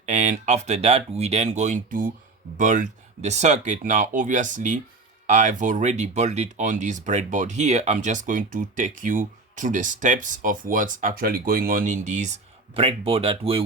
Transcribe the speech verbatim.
and after that we then going to build the circuit. Now obviously I've already built it on this breadboard here. I'm just going to take you through the steps of what's actually going on in this breadboard, that way